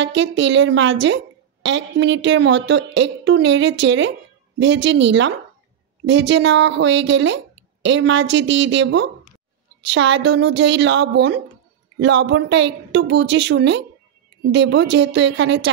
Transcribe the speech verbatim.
তাকে তেলের মাঝে এক মিনিটের মতো একটু নেড়ে চেড়ে ভেজে নিলাম। ভেজে নেওয়া হয়ে গেলে এর মাঝে দিয়ে দেব স্বাদ অনুযায়ী লবণ। লবণটা একটু বুঝে শুনে দেব, যেহেতু এখানে